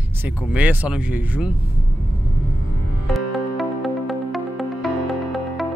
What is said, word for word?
sem comer, só no jejum.